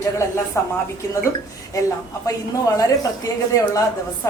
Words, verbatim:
പൂജകളെല്ലാം സമാപിക്കുന്നതും എല്ലാം. അപ്പം ഇന്ന് വളരെ പ്രത്യേകതയുള്ള ദിവസമാണ്.